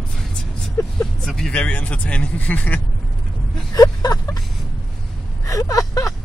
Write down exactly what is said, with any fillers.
So be very entertaining.